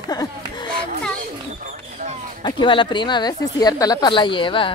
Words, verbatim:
Aquí va la prima, a ver si es cierta, la parla lleva.